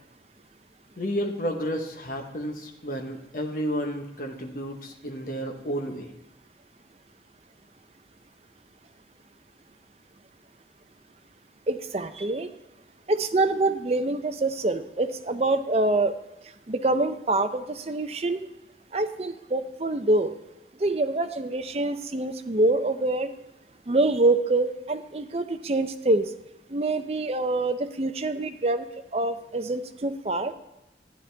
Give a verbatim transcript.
Real progress happens when everyone contributes in their own way. Exactly. It's not about blaming the system, it's about uh, becoming part of the solution. I feel hopeful though. The younger generation seems more aware, more vocal, and eager to change things. Maybe uh, the future we dreamt of isn't too far.